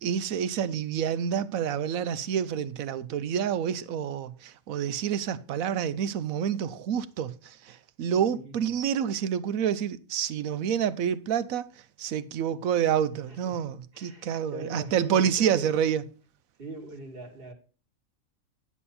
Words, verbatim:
esa, esa liviandad para hablar así de frente a la autoridad o, es, o, o decir esas palabras en esos momentos justos. Lo Sí. primero que se le ocurrió decir, si nos viene a pedir plata, se equivocó de auto. No, qué cago. No, no, Hasta el fue, policía se fue, reía. sí, bueno, la, la